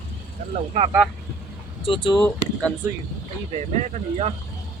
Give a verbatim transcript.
kan lâu ngạc á chú chú cần suy đi về mấy cái gì á